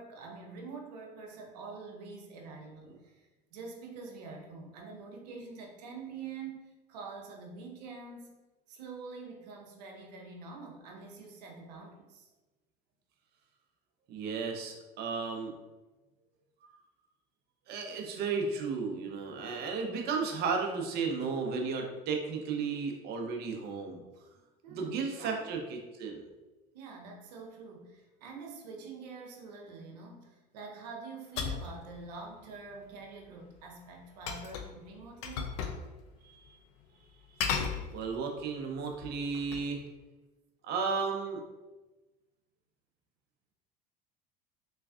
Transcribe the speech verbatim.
I mean, remote workers are always available just because we are at home. And the notifications at ten p m, calls on the weekends, slowly becomes very, very normal unless you set the boundaries. Yes, um, eh, it's very true, you know, and it becomes harder to say no when you're technically already home. The Hmm, guilt factor exactly. kicks in. Yeah, that's so true. And it's switching gears a little, you know, like how do you feel about the long-term career growth aspect while working remotely? While working remotely, um,